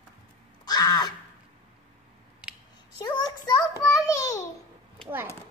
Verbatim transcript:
Ah! She looks so funny. What?